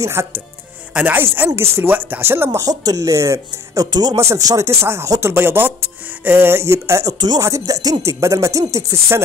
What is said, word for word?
حتى انا عايز انجز في الوقت عشان لما احط الطيور مثلا في شهر تسعة هحط البياضات، آه يبقى الطيور هتبدا تنتج، بدل ما تنتج في السنه